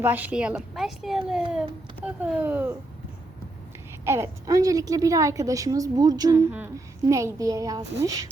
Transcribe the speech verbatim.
Başlayalım. Başlayalım. Uhu. Evet, öncelikle bir arkadaşımız Burcun hı hı. ne diye yazmış.